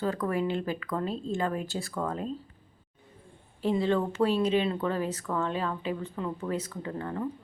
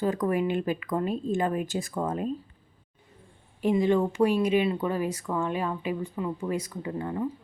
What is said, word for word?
అంతవరకు వేడి నీళ్ళు పెట్టుకొని ఇలా వెయిట్ చేసుకోవాలి. ఇందులో ఉప్పు ఇంగ్రీడియంట్ కూడా వేసుకోవాలి. హాఫ్ టేబుల్ స్పూన్ ఉప్పు వేసుకుంటున్నాను.